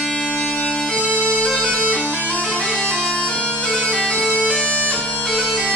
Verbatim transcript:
(no speech)